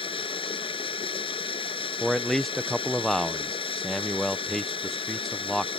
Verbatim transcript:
For at least a couple of hours, Samuel paced the streets of Lockwood,